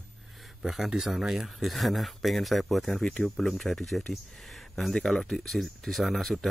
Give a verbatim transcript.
Bahkan di sana ya, di sana pengen saya buatkan video belum jadi-jadi. Nanti kalau di, di sana sudah